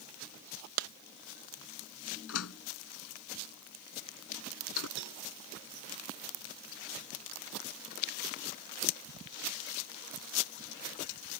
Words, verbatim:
(no speech)